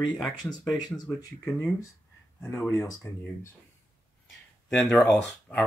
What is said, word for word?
three action spaces which you can use and nobody else can use. Then there are also